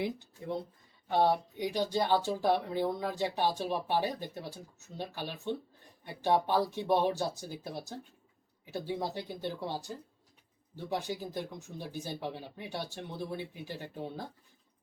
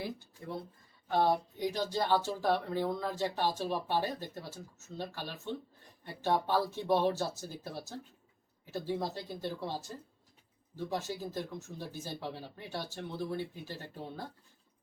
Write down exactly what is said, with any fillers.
এবং এইটার যে আঁচলটা মানে ওনার যে একটা আঁচল বা পাড়ে দেখতে পাচ্ছেন খুব সুন্দর কালারফুল একটা পালকি বহর যাচ্ছে দেখতে পাচ্ছেন। এটা দুই মাথায় কিন্তু এরকম আছে, দুপাশে কিন্তু এরকম সুন্দর ডিজাইন পাবেন আপনি। এটা হচ্ছে মধুবনী প্রিন্টেড একটা ওড়না।